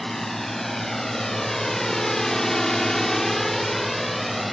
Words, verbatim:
(no speech)